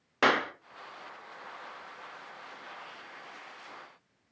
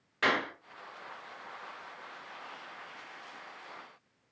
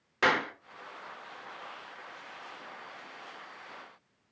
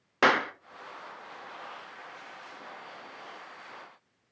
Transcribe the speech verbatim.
(no speech)